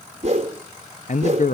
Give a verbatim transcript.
And the girl